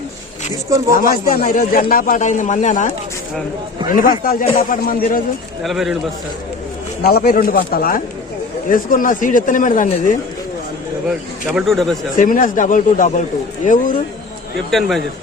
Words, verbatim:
నమస్తే అన్న, ఈరోజు జెండా పాట అయింది మందేనా? ఎన్ని బస్తాలు జెండా పాట మంది ఈరోజు? నలభై రెండు బస్తాలు. నలభై రెండు బస్తాలా? వేసుకున్న సీడ్ ఎత్తనే మేడం ఇది? Double two double సెమినాస్ double two double two. ఏ ఊరు? Captain buzzer.